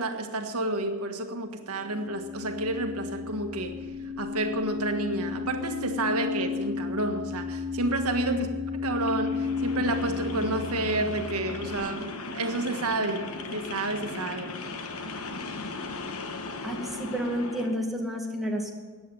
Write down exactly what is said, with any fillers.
estar solo y por eso como que está reemplazando, o sea, quiere reemplazar como que a Fer con otra niña. Aparte este sabe que es un cabrón, o sea, siempre ha sabido que es súper cabrón, siempre le ha puesto el cuerno a Fer, de que, o sea, eso se sabe, se sabe, se sabe. Ay, sí, pero no entiendo estas nuevas generaciones.